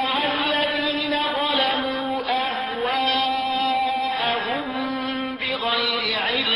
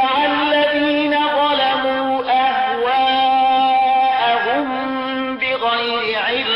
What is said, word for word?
الذين ظلموا أهواءهم بغير علم